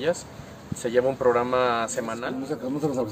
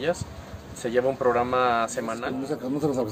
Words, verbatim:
Se lleva un programa semanal